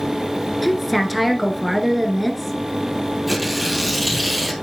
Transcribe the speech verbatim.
Can satire go farther than this?